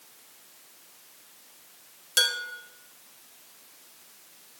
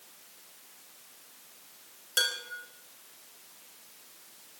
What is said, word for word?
(no speech)